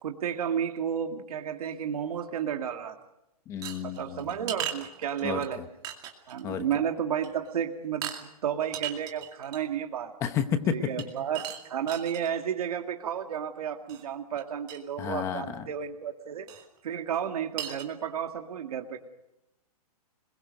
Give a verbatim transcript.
कुत्ते का मीट वो क्या कहते हैं कि मोमोज के अंदर डाल रहा था। मतलब समझ हम्म, रहे हो क्या और लेवल है। क्या हाँ, और क्या। मैंने तो भाई तब से मतलब तौबा ही कर लिया कि अब खाना ही नहीं है बाहर। ठीक है, बाहर खाना नहीं है, ऐसी जगह पे खाओ जहाँ पे आपकी जान पहचान के लोग हो, आप जानते हाँ, हो इनको अच्छे से, फिर खाओ, नहीं तो घर में पकाओ सब कुछ घर पे।